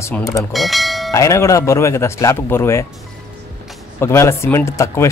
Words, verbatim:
ఉండదు అనుకో. అయినా కూడా బరువే కదా, స్లాబ్కి బరువే. ఒకవేళ సిమెంట్ తక్కువ